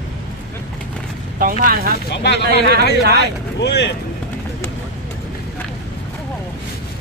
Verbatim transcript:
สองพันครับสองพันสองพันท้ายท้ายอุ้ย